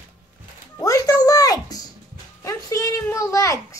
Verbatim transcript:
Where's the legs? I don't see any more legs.